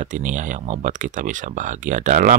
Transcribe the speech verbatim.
ini ya, yang membuat kita bisa bahagia dalam